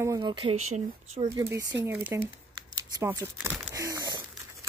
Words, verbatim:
One location, so we're gonna be seeing everything. Sponsored.